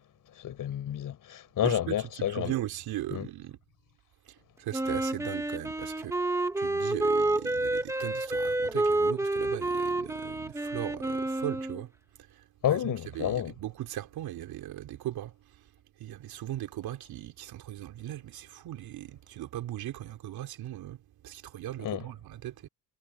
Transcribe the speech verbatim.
Ça faisait quand même bizarre. Non, Je sais pas, j'aimerais bien, tu te c'est ça que souviens j'aimerais. aussi, euh, Hmm. ça c'était assez dingue quand même, parce que tu te dis, euh, ils avaient des tonnes d'histoires à raconter avec les animaux, parce que là-bas, il y a une, une flore euh, folle, tu vois. Ah Par oui, exemple, il y avait, il y avait clairement. beaucoup de serpents et il y avait euh, des cobras. Et il y avait souvent des cobras qui, qui s'introduisent dans le village, mais c'est fou, les... tu dois pas bouger quand il y a un cobra, sinon, euh, parce qu'il te regarde le Hmm. regard dans la tête.